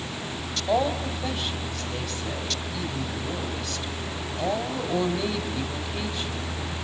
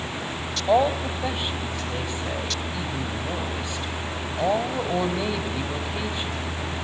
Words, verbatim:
All professions, they say, even the lowest, are or may be vocational.